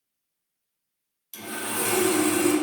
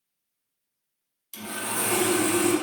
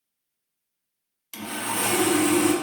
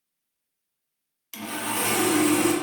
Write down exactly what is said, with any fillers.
(no speech)